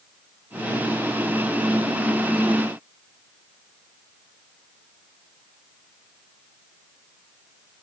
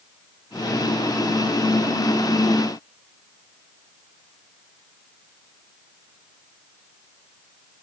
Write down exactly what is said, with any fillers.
(no speech)